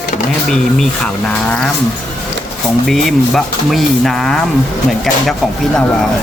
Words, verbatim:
แม่บีมีข่าวน้ำของบีมบะหมี่น้ำเหมือนกันกับของพี่นาวา